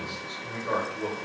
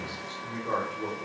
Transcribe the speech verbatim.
in regard to what